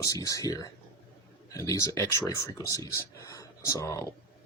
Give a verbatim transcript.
frequencies here, and these are X-ray frequencies. So